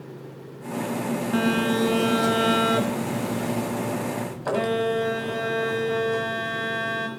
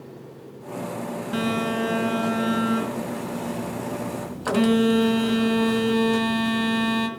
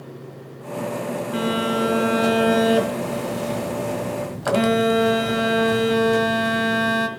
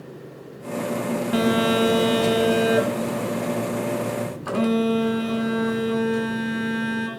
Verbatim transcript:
(no speech)